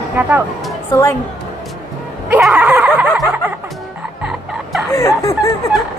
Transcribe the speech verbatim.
Nggak tahu. Slang.